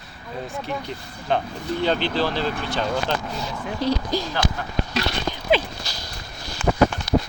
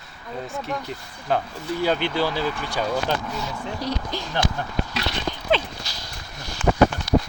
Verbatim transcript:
е, скільки. На, я відео не виключаю. Отак принеси. На, на.